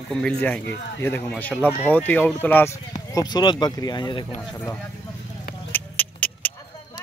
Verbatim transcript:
को मिल जाएंगे। ये देखो माशाल्लाह बहुत ही आउट क्लास खूबसूरत बकरियां हैं। ये देखो माशाल्लाह